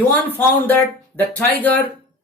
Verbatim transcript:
Yuan found that the tiger